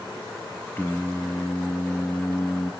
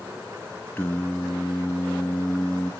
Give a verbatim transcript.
(no speech)